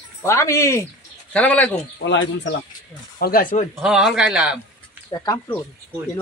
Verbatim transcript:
ও আমি সালাম আলাইকুম। ওয়ালাইকুম সালাম। হল গাইছ? হ্যাঁ হল গাইলাম। এক কাম করুন